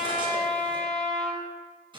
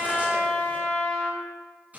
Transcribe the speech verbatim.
(no speech)